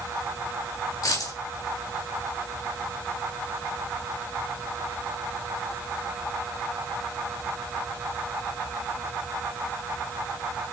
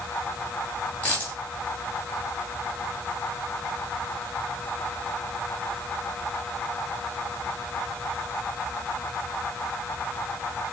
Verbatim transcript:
(no speech)